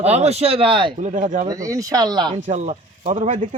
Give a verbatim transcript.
অবশ্যই ভাই খুলে দেখা যাবে ইনশাআল্লাহ ইনশাআল্লাহ। কদর ভাই দেখতে